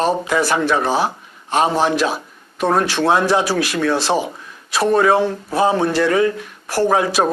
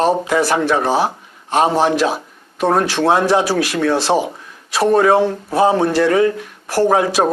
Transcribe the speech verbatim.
사업 대상자가 암 환자 또는 중환자 중심이어서 초고령화 문제를 포괄적으로